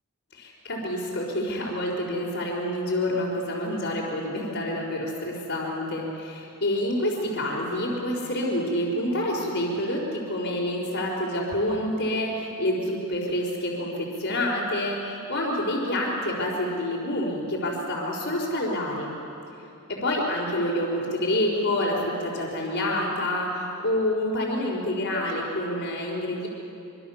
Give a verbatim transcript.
Capisco che a volte pensare ogni giorno a cosa mangiare può diventare davvero stressante e in questi casi può essere utile puntare su dei prodotti come le insalate già pronte, le zuppe fresche confezionate o anche dei piatti a base di legumi che basta solo scaldare. E poi anche lo yogurt greco, la frutta già tagliata o un panino integrale con ingredienti